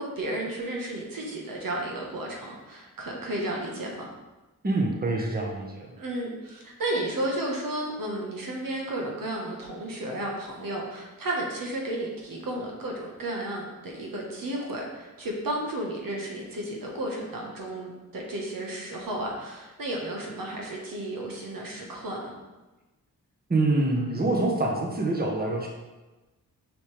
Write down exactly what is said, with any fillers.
别人去认识你自己的这样的一个过程，可可以这样理解吗？嗯，可以是这样理解的。嗯，那你说就是说，嗯，你身边各种各样的同学呀、朋友，他们其实给你提供了各种各样的一个机会，去帮助你认识你自己的过程当中的这些时候啊，那有没有什么还是记忆犹新的时刻呢？嗯，如果从反思自己的角度来说